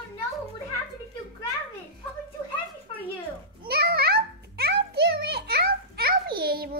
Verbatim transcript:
Oh no, what would happen if you grab it? It's probably too heavy for you. No, I'll, I'll do it. I'll, I'll be able